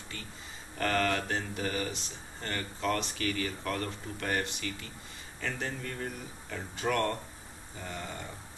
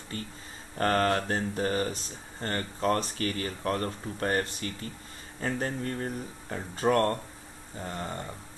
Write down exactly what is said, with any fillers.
T, uh, then the uh, cos carrier cos of two pi f c t, and then we will uh, draw uh,